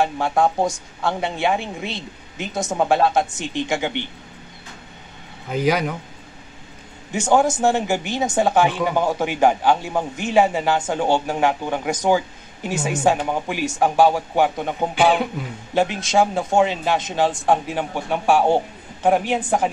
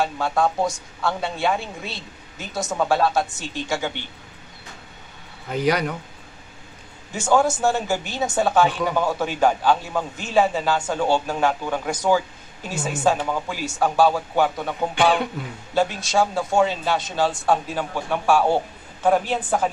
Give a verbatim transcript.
matapos ang nangyaring raid dito sa Mabalacat City kagabi. Ayan, no? Dis oras na ng gabi nang salakayin ng mga otoridad ang limang villa na nasa loob ng naturang resort. Inisa-isa ng mga pulis ang bawat kwarto ng compound. Labing siyam na foreign nationals ang dinampot ng P A O. Karamihan sa kanila